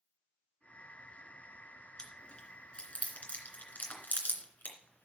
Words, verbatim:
(no speech)